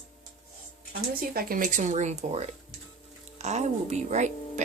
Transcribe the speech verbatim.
I'm gonna see if I can make some room for it. I will be right back.